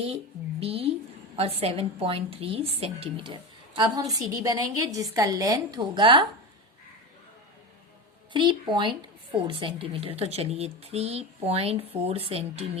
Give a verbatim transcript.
A B और seven point three centimetre. अब हम सीडी बनाएंगे जिसका लेंथ होगा थ्री पॉइंट फोर सेंटीमीटर। तो चलिए थ्री पॉइंट फोर सेंटीमीटर